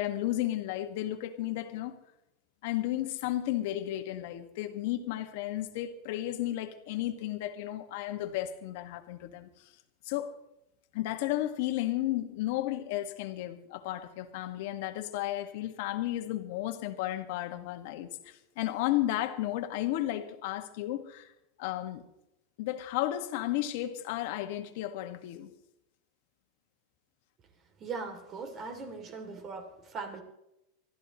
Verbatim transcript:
I'm losing in life, they look at me that, you know, I'm doing something very great in life. They meet my friends, they praise me like anything, that, you know, I am the best thing that happened to them. So, and that sort of a feeling nobody else can give a part of your family. And that is why I feel family is the most important part of our lives. And on that note, I would like to ask you, um, that how does family shapes our identity according to you? Yeah, of course. As you mentioned before, family.